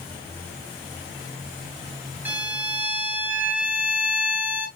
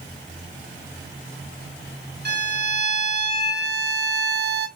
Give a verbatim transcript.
(no speech)